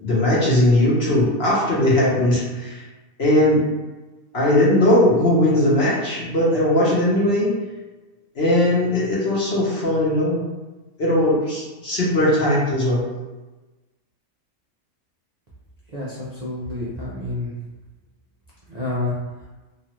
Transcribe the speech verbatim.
the matches in YouTube after they happened, and I didn't know who wins the match, but I watched it anyway, and it, it was so fun, you know. It was simpler times as well. Yes, absolutely. I mean, uh,